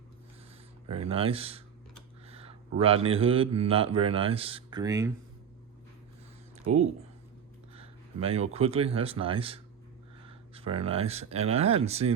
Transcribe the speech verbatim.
Very nice. Rodney Hood, not very nice. Green. Ooh. Emmanuel Quickley, that's nice. It's very nice. And I hadn't seen